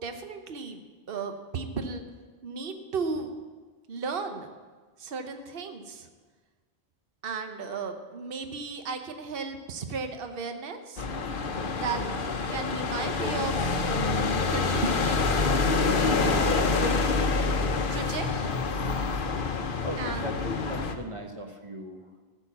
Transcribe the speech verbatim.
definitely uh, people need to learn certain things, and uh, maybe I can help spread awareness. That can be my way of project. Okay, and that's, that's nice of you